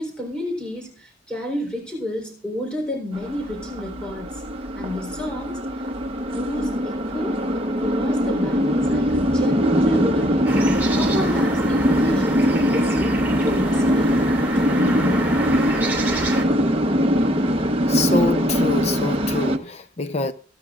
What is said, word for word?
These communities carry rituals older than many written records, and the songs always echo across the valleys like a gentle lullaby or perhaps invitations to listen to yourself. So true, so true. Because